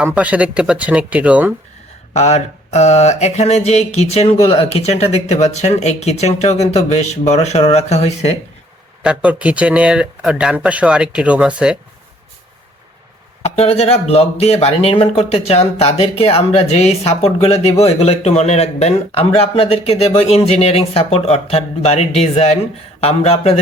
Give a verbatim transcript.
বাম পাশে দেখতে পাচ্ছেন একটি রুম। আর এখানে যে কিচেনগুলো কিচেনটা দেখতে পাচ্ছেন, এই কিচেনটাও কিন্তু বেশ বড় সড়ো রাখা হয়েছে। তারপর কিচেনের ডান পাশেও আরেকটি রুম আছে। আপনারা যারা ব্লক দিয়ে বাড়ি নির্মাণ করতে চান তাদেরকে আমরা যেই সাপোর্টগুলো দিব এগুলো একটু মনে রাখবেন। আমরা আপনাদেরকে দেব ইঞ্জিনিয়ারিং সাপোর্ট, অর্থাৎ বাড়ির ডিজাইন। আমরা আপনাদের